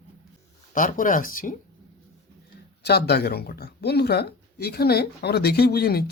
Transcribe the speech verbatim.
তারপরে আসছি চার দাগের অঙ্কটা। বন্ধুরা এইখানে আমরা দেখেই বুঝে নিচ্ছি